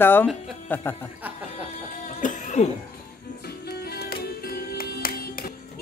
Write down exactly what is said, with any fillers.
Tom.